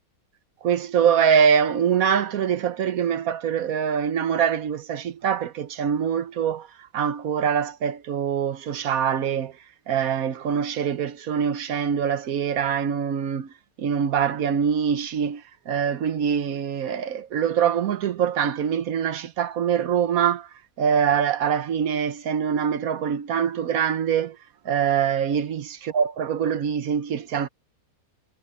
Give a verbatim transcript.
Questo è un altro dei fattori che mi ha fatto eh, innamorare di questa città perché c'è molto ancora l'aspetto sociale, eh, il conoscere persone uscendo la sera in un, in un bar di amici, eh, quindi eh, lo trovo molto importante, mentre in una città come Roma, eh, alla alla fine, essendo una metropoli tanto grande, eh, il rischio è proprio quello di sentirsi